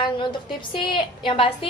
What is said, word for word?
Dan untuk tipsy yang pasti